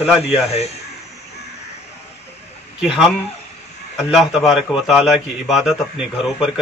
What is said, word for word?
फैसला लिया है कि हम अल्लाह तबारक व तआला की इबादत अपने घरों पर करें।